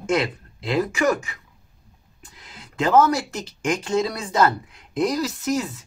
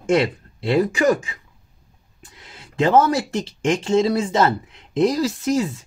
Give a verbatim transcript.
ev. Ev kök. Devam ettik eklerimizden. Evsiz